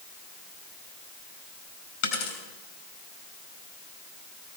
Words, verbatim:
(no speech)